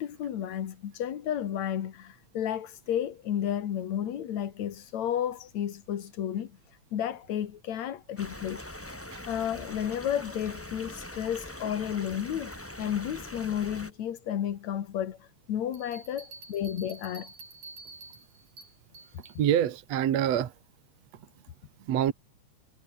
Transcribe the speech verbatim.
beautiful winds, gentle wind, like stay in their memory like a soft, peaceful story that they can replay uh, whenever they feel stressed or lonely, and this memory gives them a comfort no matter where they are. Yes, and uh, mountain